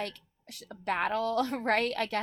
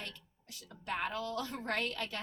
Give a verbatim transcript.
like a battle, right, against